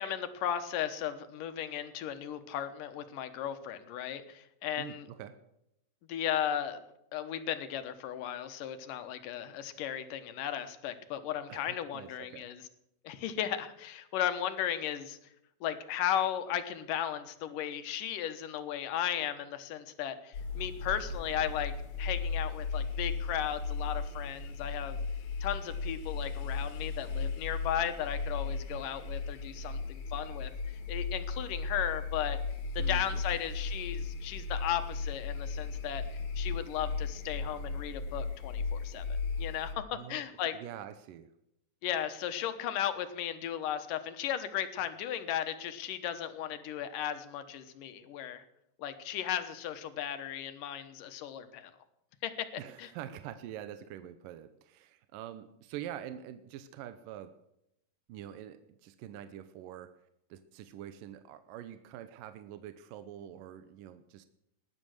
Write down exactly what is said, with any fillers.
I'm in the process of moving into a new apartment with my girlfriend, right? Mm, And okay. the uh, uh we've been together for a while, so it's not like a, a scary thing in that aspect. But what I'm kind of Nice, wondering okay. is, yeah, what I'm wondering is like how I can balance the way she is and the way I am, in the sense that me personally, I like hanging out with like big crowds, a lot of friends. I have tons of people like around me that live nearby that I could always go out with or do something fun with, i- including her. But the Mm, downside okay. is she's she's the opposite, in the sense that she would love to stay home and read a book twenty-four seven, you know? Oh, Like, yeah, I see. yeah, so she'll come out with me and do a lot of stuff, and she has a great time doing that. It's just she doesn't want to do it as much as me, where like she has a social battery and mine's a solar panel. I got you, yeah, that's a great way to put it. Um, so yeah, and and just kind of, uh, you know, and just get an idea for the situation, are are you kind of having a little bit of trouble or, you know, just